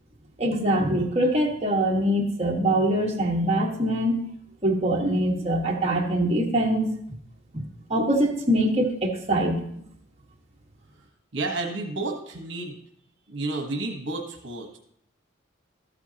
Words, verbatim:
Exactly. Cricket uh, needs uh, bowlers and batsmen. Football needs uh, attack and defense. Opposites make it excite. Yeah, and we both need, you know, we need both sports.